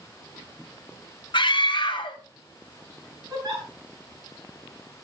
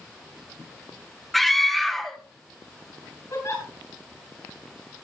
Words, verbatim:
(no speech)